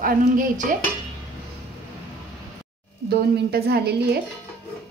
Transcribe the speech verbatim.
आणून घ्यायचे. दोन मिनिटं झालेली आहेत.